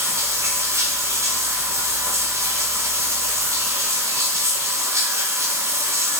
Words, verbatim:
(no speech)